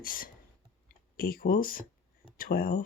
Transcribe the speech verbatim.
equals twelve